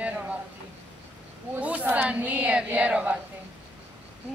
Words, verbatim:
vjerovati. U san nije vjerovati.